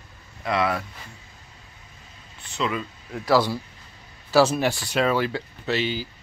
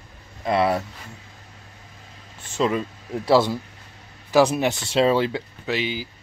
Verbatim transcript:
uh, sort of, it doesn't doesn't necessarily be